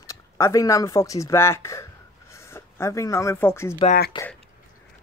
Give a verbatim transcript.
I think Nightmare Foxy's back. I think Nightmare Foxy's back.